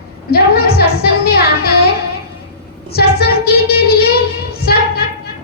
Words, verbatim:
जब हम सत्संग में आते हैं, सत्संग के लिए सब